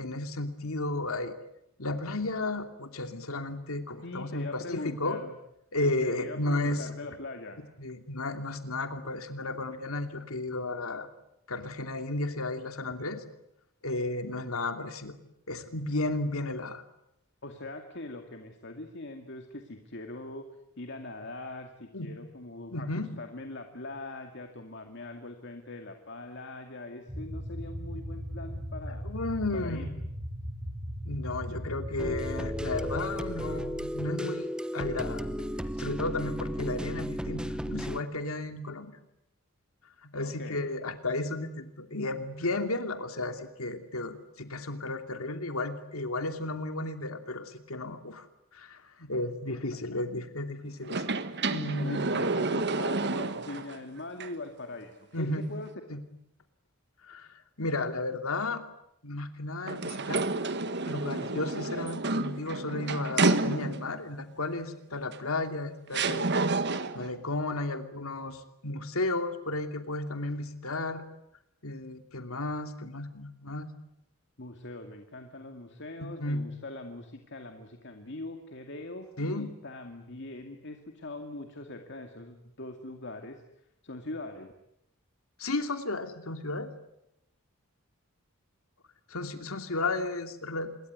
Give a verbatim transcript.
En ese sentido, hay la playa, pucha, sinceramente, como Sí, estamos te en el iba a preguntar, Pacífico, te iba eh, a no preguntar de es, la playa. eh, no, es no es nada a comparación de la colombiana. Yo que he ido a Cartagena de Indias y a Isla San Andrés, eh, no es nada parecido. Es bien, bien helada. O sea que lo que me estás diciendo es que si quiero ir a nadar, si quiero como Ujú. acostarme en la playa, tomarme algo al frente de la playa, ese no sería un muy buen plan para, para ir. Mm, no, yo creo que la verdad no, no es muy agradable. Sobre todo también porque la arena es distinta. No es igual que allá en Colombia. Ok, Así que hasta eso es distinto. Y es bien, bien, la- o sea, si es que, te, si es que hace un calor terrible, igual, igual es una muy buena idea, pero si es que no, uf, es difícil, es, dif- es difícil eso. Viña del Mar y Valparaíso. ¿Qué, qué puedo Ujú, hacer? sí. Mira, la verdad, más que nada es visitar lugares. Yo sinceramente, como te digo, solo he ido a Viña del Mar, en las cuales está la playa, está el malecón, hay algunos museos por ahí que puedes también visitar. Eh, ¿qué más? ¿Qué más? ¿Qué más? ¿Qué más? Museos, me encantan los museos, me Ujú. gusta la música, la música en vivo. Creo Sí, que también he escuchado mucho acerca de esos dos lugares. Son ciudades. sí, son ciudades, son ciudades. Son, ci- son ciudades